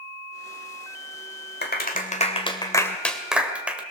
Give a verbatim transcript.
(no speech)